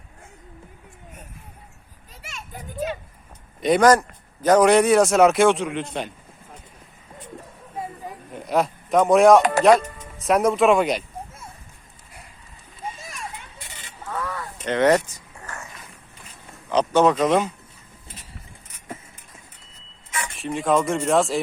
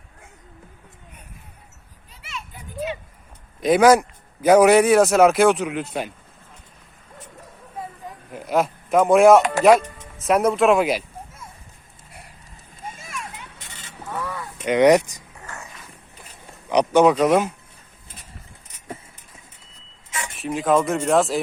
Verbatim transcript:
Eymen gel oraya değil Asel, arkaya otur lütfen. Heh, tamam oraya gel. Sen de bu tarafa gel. Evet. Atla bakalım. Şimdi kaldır biraz.